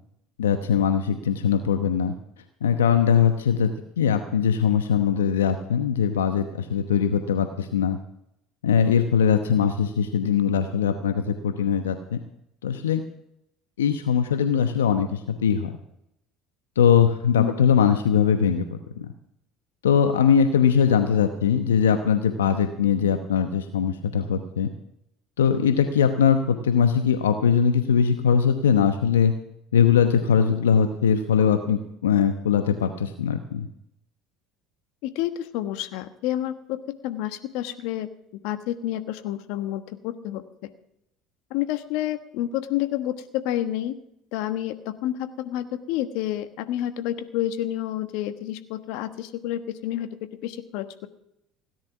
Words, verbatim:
দেখা যাচ্ছে মানসিক টেনশনে পড়বেন না। অ্যা কারণ দেখা যাচ্ছে যে কি আপনি যে সমস্যার মধ্যে দিয়ে যাচ্ছেন, যে বাজেট আসলে তৈরি করতে পারতেছেন না। অ্যা এর ফলে দেখা যাচ্ছে মাসের শেষের দিনগুলো আসলে আপনার কাছে কঠিন হয়ে যাচ্ছে। তো আসলে এই সমস্যাটা কিন্তু আসলে অনেকের সাথেই হয়। তো ব্যাপারটা হলো মানসিকভাবে ভেঙে পড়বেন না। তো আমি একটা বিষয় জানতে চাচ্ছি যে, যে আপনার যে বাজেট নিয়ে যে আপনার যে সমস্যাটা হচ্ছে, তো এটা কি আপনার প্রত্যেক মাসে কি অপ্রয়োজনীয় কিছু বেশি খরচ হচ্ছে? না আসলে রেগুলার যে খরচগুলা হচ্ছে এর ফলেও আপনি অ্যা কুলাতে পারতেছেন আরকি? এটাই তো সমস্যা যে আমার প্রত্যেকটা মাসে তো আসলে বাজেট নিয়ে একটা সমস্যার মধ্যে পড়তে হচ্ছে। আমি তো আসলে উম প্রথম দিকে বুঝতে পারি নাই। তো আমি তখন ভাবতাম হয়তো কি যে আমি হয়তোবা একটু প্রয়োজনীয় যে জিনিসপত্র আছে সেগুলোর পেছনে হয়তোবা একটু বেশি খরচ করি।